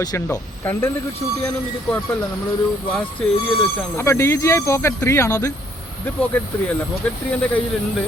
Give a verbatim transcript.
ആവശ്യമുണ്ടോ? കണ്ടന്റ് ഒക്കെ ഷൂട്ട് ചെയ്യാനും ഇത് കുഴപ്പമില്ല. നമ്മളൊരു വാസ്റ്റ് ഏരിയയിൽ വെച്ചാണ്. അപ്പൊ D G I pocket three ആണോ അത്? ഇത് പോക്കറ്റ് ത്രീ അല്ല, പോക്കറ്റ് ത്രീ എൻ്റെ കയ്യിലുണ്ട്.